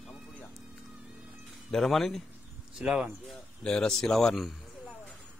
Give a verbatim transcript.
Kamu kuliah. Daerah mana ini? Silawan. Daerah Silawan.